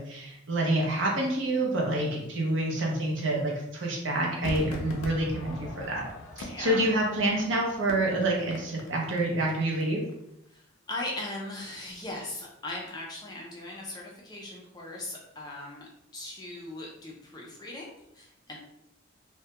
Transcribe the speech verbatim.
letting it happen to you, but, like, doing something to, like, push back. I really commend you for that. So do Yeah. you have plans now for, like, it's after after you leave?